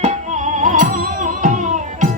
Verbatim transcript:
(no speech)